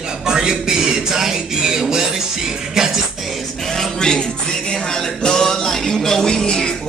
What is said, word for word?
Burn your bitch, I ain't dead. Well, the shit got your stance. I'm rich. Zigging, holla, blow like you know we here.